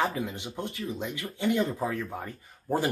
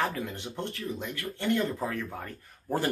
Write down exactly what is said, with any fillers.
abdomen as opposed to your legs or any other part of your body more than